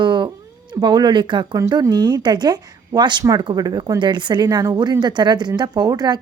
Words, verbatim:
ಬೌಲೊಳಗೆ ಹಾಕ್ಕೊಂಡು ನೀಟಾಗೆ ವಾಶ್ ಮಾಡ್ಕೊಬಿಡ್ಬೇಕು ಒಂದೆರಡು ಸಲ. ನಾನು ಊರಿಂದ ತರೋದ್ರಿಂದ ಪೌಡ್ರ್ ಹಾಕಿ